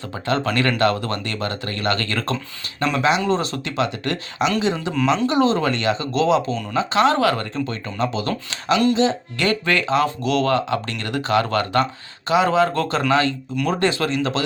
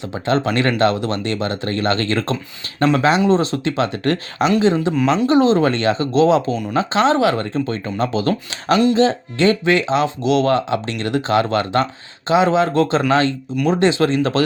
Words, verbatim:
பயன்படுத்தப்பட்டால் பன்னிரெண்டாவது வந்தே பாரத் ரயிலாக இருக்கும். நம்ம பெங்களூரை சுற்றி பார்த்துட்டு அங்கிருந்து மங்களூர் வழியாக கோவா போகணுன்னா கார்வார் வரைக்கும் போயிட்டோம்னா போதும். அங்கே கேட்வே ஆஃப் கோவா அப்படிங்கிறது கார்வார் தான். கார்வார், கோகர்னா, முருடேஸ்வர் இந்த பகுதி